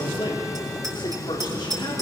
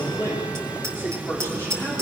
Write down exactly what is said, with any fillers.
City purchase.